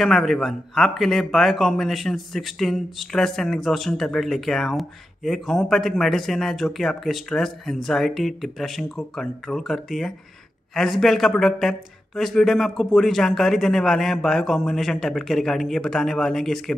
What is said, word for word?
Welcome everyone, आपके लिए bio combination sixteen stress and exhaustion tablet लेके आया हूँ। एक होम्योपैथिक मेडिसिन है जो कि आपके स्ट्रेस, एंजाइटी, डिप्रेशन को कंट्रोल करती है। एस बी एल का प्रोडक्ट है। तो इस वीडियो में आपको पूरी जानकारी देने वाले हैं बायो कॉम्बिनेशन टैबलेट के रिगार्डिंग। ये बताने वाले हैं कि इसके